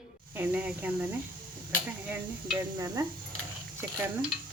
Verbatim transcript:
ಎಣ್ಣೆ ಹಾಕ್ಯಂದನೆ ಎಣ್ಣೆ ಬೆಂದ್ಮೇಲೆ ಚಿಕನ್